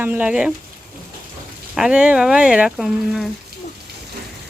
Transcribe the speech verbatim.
দাম লাগে। আরে বাবা এরকম না,